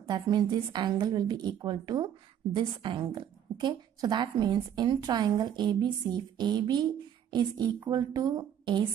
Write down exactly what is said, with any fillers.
That means this angle will be equal to this angle. Okay, so that means in triangle A B C, if A B is equal to A C,